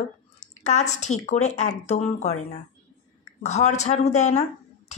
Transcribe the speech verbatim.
কাজ ঠিক করে একদম করে না, ঘর ঝাড়ু দেয় না,